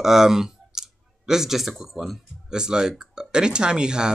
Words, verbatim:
um this is just a quick one. It's like anytime you have